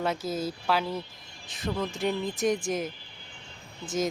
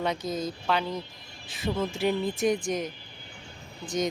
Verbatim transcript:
লাগে এই পানি সমুদ্রের নিচে যে যে